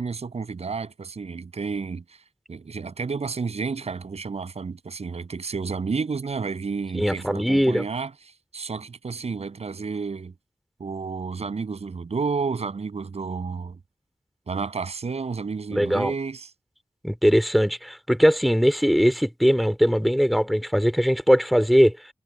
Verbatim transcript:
começou a convidar, tipo assim, ele tem. já- Até deu bastante gente, cara, que eu vou chamar a família. Tipo assim, vai ter que ser os amigos, né? Vai vir Minha quem for família. acompanhar. Só que, tipo assim, vai trazer os amigos do judô, os amigos do, da natação, os amigos do Legal. inglês. Interessante. Porque assim, nesse esse tema é um tema bem legal pra gente fazer, que a gente pode fazer.